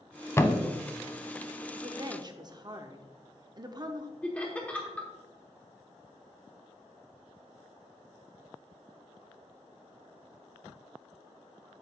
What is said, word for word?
The bench was hard, and upon the